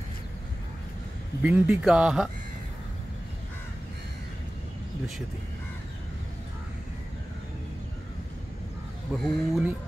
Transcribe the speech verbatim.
बिण्डिकाः दृश्यते। बहूनि